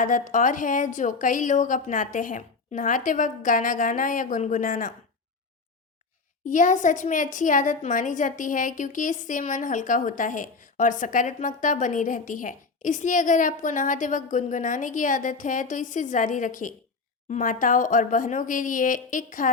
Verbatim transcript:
आदत और है जो कई लोग अपनाते हैं, नहाते वक्त गाना गाना या गुनगुनाना। यह सच में अच्छी आदत मानी जाती है क्योंकि इससे मन हल्का होता है और सकारात्मकता बनी रहती है। इसलिए अगर आपको नहाते वक्त गुनगुनाने की आदत है तो इसे जारी रखें। माताओं और बहनों के लिए एक खास